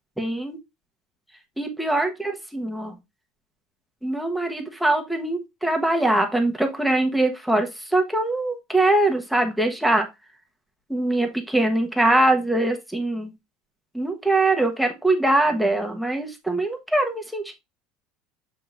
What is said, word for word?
Sim. E pior que assim, ó, meu marido fala pra mim trabalhar, pra me procurar emprego fora, só que eu não quero, sabe, deixar minha pequena em casa, e assim, não quero, eu quero cuidar dela, mas também não quero me sentir.